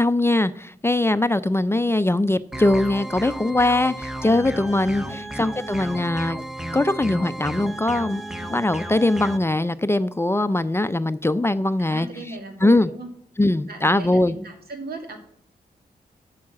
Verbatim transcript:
Xong nha, cái, a, bắt đầu tụi mình mới dọn dẹp trường nè, cậu bé cũng qua chơi với tụi mình, xong cái tụi mình, à, có rất là nhiều hoạt động luôn, có bắt đầu tới đêm văn nghệ là cái đêm của mình á, là mình trưởng ban văn nghệ. Ừm, ừm, đó, vui.